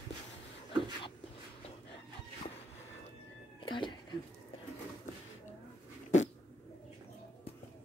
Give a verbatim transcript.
God.